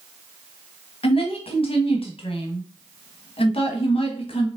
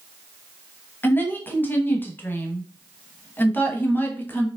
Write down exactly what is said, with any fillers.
And then he continued to dream and thought he might become